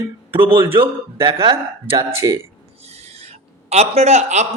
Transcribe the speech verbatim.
প্রবল যোগ দেখা যাচ্ছে। আপনারা